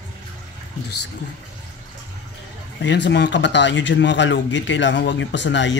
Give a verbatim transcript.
Diyos ko. Ayan, sa mga kabataan nyo dyan, mga kalugit, kailangan huwag nyo pasanayin